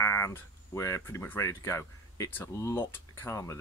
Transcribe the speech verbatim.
and we're pretty much ready to go. It's a lot calmer